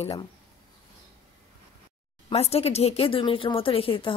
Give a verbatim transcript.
নিলাম। মাছটাকে ঢেকে দুই মিনিটের মতো রেখে দিতে হবে।